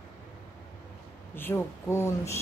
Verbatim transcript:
jogou no